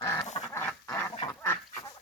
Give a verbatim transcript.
(no speech)